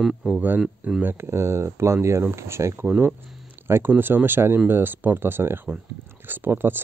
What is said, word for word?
وبان المك... البلان ديالهم كيفاش غيكونوا غيكونوا تاهما شاعلين بسبورطات الاخوان. ديك سبورطات